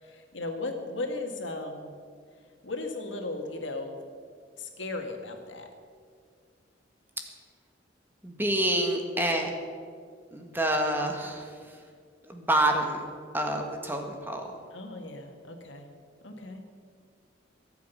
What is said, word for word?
You know, what what is um what is a little, you know, scary about that? Being at the bottom of the totem pole. Oh yeah. Okay. Okay.